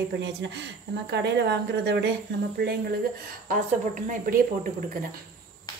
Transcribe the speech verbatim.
பண்ணியாச்சுன்னா நம்ம கடையில் வாங்குறத விட நம்ம பிள்ளைங்களுக்கு ஆசைப்பட்டோம்னா இப்படியே போட்டு கொடுக்கலாம்.